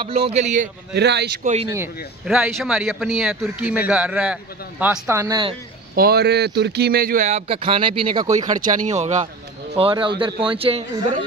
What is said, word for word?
आप लोगों के लिए रहाइश कोई नहीं है, रहाइश हमारी अपनी है। तुर्की में घर है, आस्थाना है, और तुर्की में जो है आपका खाने पीने का कोई खर्चा नहीं होगा। और उधर पहुँचे, उधर